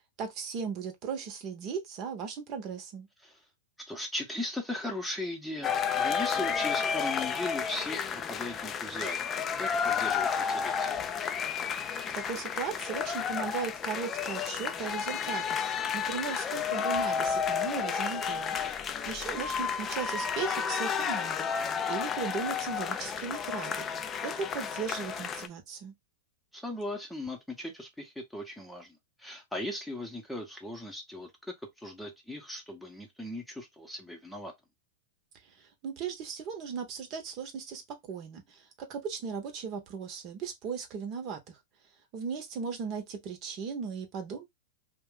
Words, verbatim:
Так всем будет проще следить за вашим прогрессом. Что ж, чек-лист это хорошая идея. А если вот через пару недель у всех пропадает энтузиазм, как поддерживать интерес? В такой ситуации очень помогает короткий отчет о результатах. Например, сколько бумаги сэкономили за неделю. Еще можно отмечать успехи всей команды или придумать символические награды. Это поддерживает мотивацию. Согласен, отмечать успехи это очень важно. А если возникают сложности, вот как обсуждать их, чтобы никто не чувствовал себя виноватым? Но прежде всего нужно обсуждать сложности спокойно, как обычные рабочие вопросы, без поиска виноватых. Вместе можно найти причину и подумать,